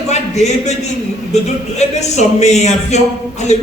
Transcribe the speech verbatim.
va débuter de sommeil.